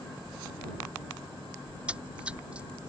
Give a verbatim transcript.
(no speech)